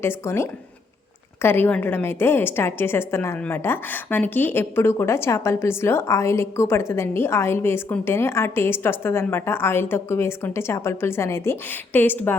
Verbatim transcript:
పెట్టేసుకొని కర్రీ వండడం అయితే స్టార్ట్ చేసేస్తున్నాను అనమాట. మనకి ఎప్పుడు కూడా చేపల పులుసులో ఆయిల్ ఎక్కువ పడుతుందండి. ఆయిల్ వేసుకుంటేనే ఆ టేస్ట్ వస్తుంది అనమాట. ఆయిల్ తక్కువ వేసుకుంటే చేపల పులుసు అనేది టేస్ట్ బాగా